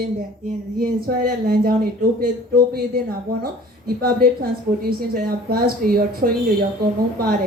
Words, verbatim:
ရင်ဆွဲတဲ့လမ်းကြောင်းတွေတိုးပေးတိုးပေးတင်တာပေါ့နော်ဒီ public transportation ဆိုတာ bus တွေရော train တွေရောအကုန်လုံးပါတယ်